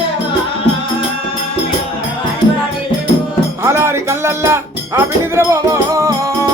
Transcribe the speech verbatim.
అలారి కళ్ళల్లా ఆ నిద్రపోవో